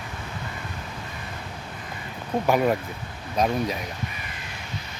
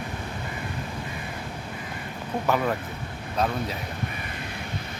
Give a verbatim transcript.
খুব ভালো লাগছে, দারুণ জায়গা।